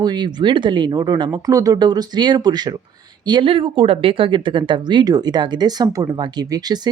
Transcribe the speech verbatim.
ಈ ವಿಡಿಯೋದಲ್ಲಿ ನೋಡೋಣ. ಮಕ್ಕಳು, ದೊಡ್ಡವರು, ಸ್ತ್ರೀಯರು, ಪುರುಷರು ಎಲ್ಲರಿಗೂ ಕೂಡ ಬೇಕಾಗಿರ್ತಕ್ಕಂಥ ವಿಡಿಯೋ ಇದಾಗಿದೆ. ಸಂಪೂರ್ಣವಾಗಿ ವೀಕ್ಷಿಸಿ.